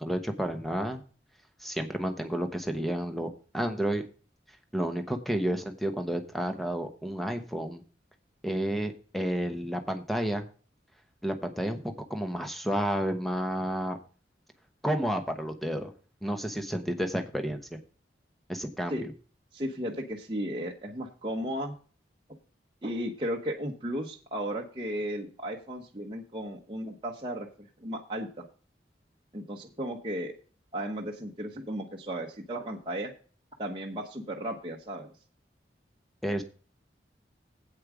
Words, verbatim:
no lo he hecho para nada. Siempre mantengo lo que serían los Android. Lo único que yo he sentido cuando he agarrado un iPhone es el- la pantalla. La pantalla es un poco como más suave, más cómoda para los dedos. No sé si sentiste esa experiencia, ese cambio. Sí, sí, fíjate que sí, e- es más cómoda y creo que un plus ahora que el iPhones vienen con una tasa de refresco más alta. Entonces como que además de sentirse como que suavecita la pantalla, también va súper rápida, ¿sabes? Es